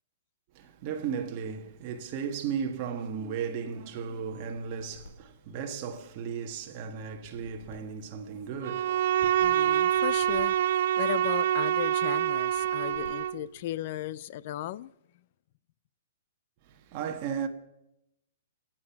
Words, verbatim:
Definitely, it saves me from wading through endless best of lists and actually finding something good. Mm, for sure. What about other genres? Are you into thrillers at all? I am